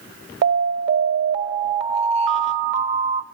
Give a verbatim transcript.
(no speech)